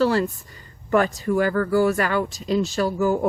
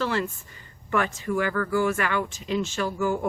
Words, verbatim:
pestilence, but whoever goes out and shall go